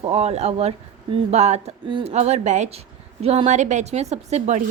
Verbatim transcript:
all our बात our batch, जो हमारे बैच में सबसे बढ़िया